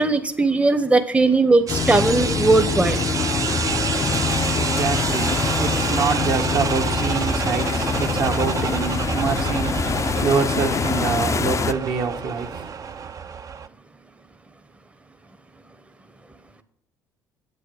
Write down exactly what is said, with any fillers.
experience that really makes travel worthwhile. Exactly. It's not just about seeing sights, it's about immersing yourself in the local way of life.